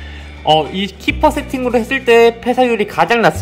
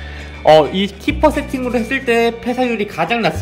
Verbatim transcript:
어, 이 키퍼 세팅으로 했을 때 패사율이 가장 낮습니다.